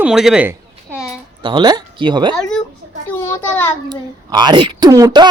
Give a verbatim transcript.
তো মরে যাবে। হ্যাঁ তাহলে কি হবে? আর একটু মোটা লাগবে। আর একটু মোটা